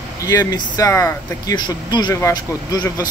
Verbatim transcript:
Є місця такі, що дуже важко, дуже